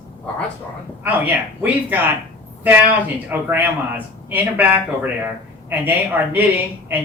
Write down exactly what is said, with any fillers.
Oh, that's fun. Oh, yeah. We've got thousands of grandmas in the back over there, and they are knitting and